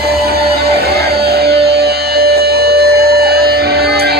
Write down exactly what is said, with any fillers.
(no speech)